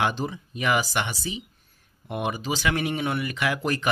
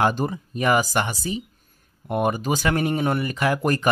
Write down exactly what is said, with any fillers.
बहादुर या साहसी। और दूसरा मीनिंग इन्होंने लिखा है कोई